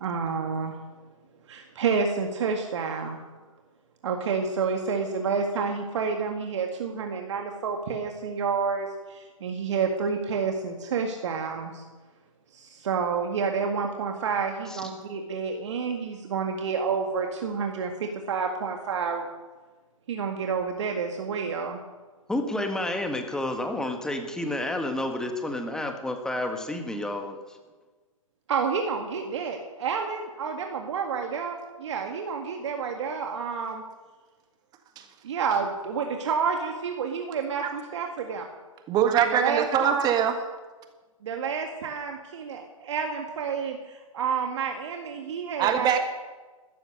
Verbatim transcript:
uh, passing touchdown. Okay, so it says the last time he played them, he had two hundred ninety-four passing yards and he had three passing touchdowns. So yeah, that one point five, he's gonna get that, and he's gonna get over two hundred fifty-five point five. He gonna get over that as well. Who played Miami? Cause I want to take Keenan Allen over this twenty-nine point five receiving yards. Oh, he gonna get that. Allen? Oh, that's my boy right there. Yeah, he gonna get that right there. Um, yeah, with the Chargers, he he went Matthew Stafford there. Boots right back in the ponytail. The last time Keenan Allen played um, Miami, he had. I'll be back.